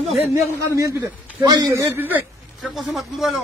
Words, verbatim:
Ne ne kadar niye bir de. Hayır niye bilmek. Sen koşamak duruyla.